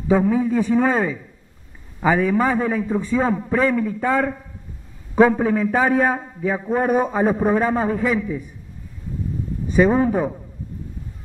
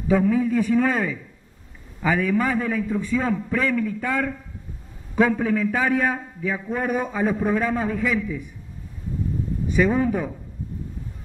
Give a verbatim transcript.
dos mil diecinueve, además de la instrucción premilitar complementaria de acuerdo a los programas vigentes. Segundo,